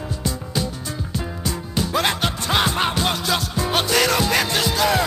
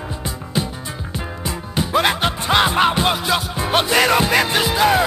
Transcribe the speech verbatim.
But at the time I was just a little bit disturbed.